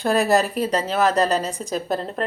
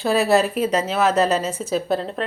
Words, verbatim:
ఐశ్వర్య గారికి ధన్యవాదాలు అనేసి చెప్పారండి.